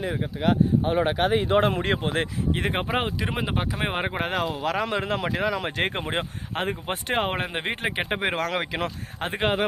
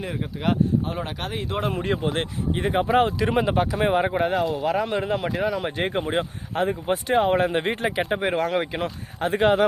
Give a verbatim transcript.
இருக்கிறதுக்கா அவளோட கதை இதோட முடிய போகுது. இதுக்கப்புறம் அவள் திரும்ப இந்த பக்கமே வரக்கூடாது. அவள் வராமல் இருந்தால் மட்டும்தான் நம்ம ஜெயிக்க முடியும். அதுக்கு ஃபஸ்ட்டு அவளை இந்த வீட்டில் கெட்ட பேர் வாங்க வைக்கணும். அதுக்காக தான்